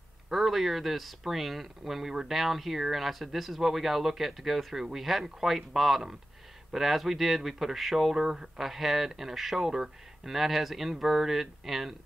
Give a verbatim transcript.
earlier this spring when we were down here, and I said this is what we got to look at to go through. We hadn't quite bottomed, but as we did, we put a shoulder, a head, and a shoulder, and that has inverted and